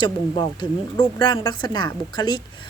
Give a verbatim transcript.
จะบ่งบอกถึงรูปร่างลักษณะบุคลิก